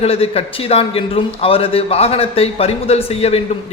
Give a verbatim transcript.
கட்சிதான் என்றும் அவரது வாகனத்தை பறிமுதல் செய்ய வேண்டும்